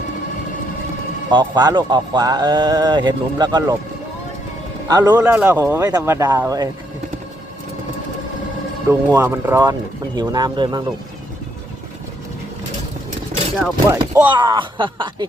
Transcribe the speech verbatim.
ออกขวาลูกออกขวาเออเห็นหลุมแล้วก็หลบเอารู้แล้วเราโหไม่ธรรมดาเว้ยดูงัวมันร้อนมันหิวน้ำด้วยมั้งลูกเอาไปว้า